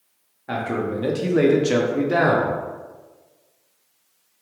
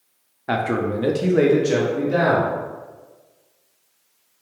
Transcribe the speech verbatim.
After a minute he laid it gently down.